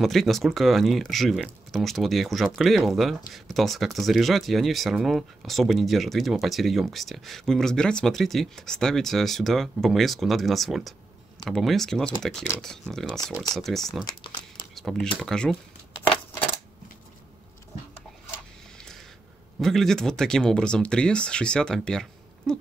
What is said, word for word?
смотреть, насколько они живы. Потому что вот я их уже обклеивал, да, пытался как-то заряжать, и они все равно особо не держат. Видимо, потеря емкости. Будем разбирать, смотреть и ставить сюда бэ эм эс-ку на двенадцать вольт. А бэ эм эс-ки у нас вот такие вот на двенадцать вольт, соответственно. Сейчас поближе покажу. Выглядит вот таким образом. три эс шестьдесят ампер. Ну,